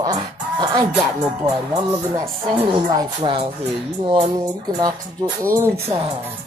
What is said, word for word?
I, I ain't got nobody. I'm living that single life around here. You know what I mean? You can knock to do anytime.